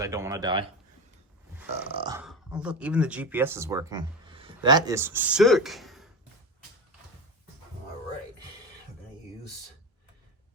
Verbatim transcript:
I don't want to die. Uh, oh look, even the G P S is working. That is sick. All right, I'm gonna use